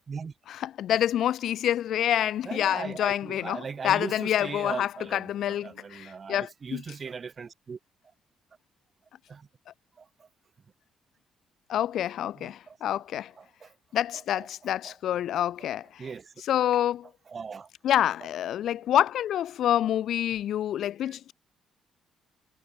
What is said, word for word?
That is most easiest way, and Yeah, yeah, yeah, I, I enjoying do. way, I, no? like I Rather used than to we have stay. go Uh, have to uh, cut the uh, I milk. mean, uh, You I have used to stay in a different school. okay, okay, okay. That's that's that's good. Okay. Yes. So Uh, yeah, uh, like what kind of uh, movie you like which